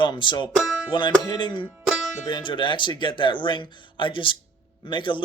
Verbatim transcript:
Um, so when I'm hitting the banjo to actually get that ring, I just make a